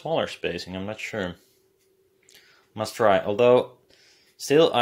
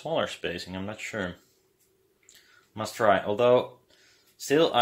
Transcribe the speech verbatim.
Smaller spacing, I'm not sure. Must try. Although, still